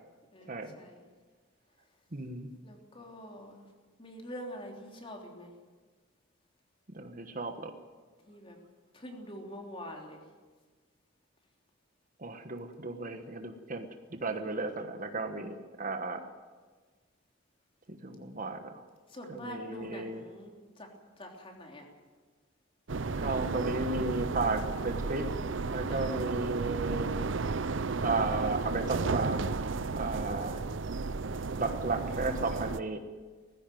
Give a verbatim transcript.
ใช่อืมแล้วก็มีเรื่องอะไรที่ชอบอีกไหมเรื่องที่ชอบหรอที่แบบเพิ่งดูเมื่อวานเลยโอ้ดูดูไปกันดูกันดีกว่าจะไปเลิกกันแล้วแล้วก็มีอ่าที่ดูเมื่อวานส่วนมากดูหนังจากจากทางไหนอ่ะเราตรงนี้มีฝากเป็นคลิปแล้วก็มีอ่าเอาไปตัดต่ออ่าหลักๆแค่สองอันนี้